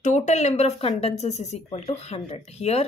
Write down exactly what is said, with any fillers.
total number of condenses is equal to one hundred. Here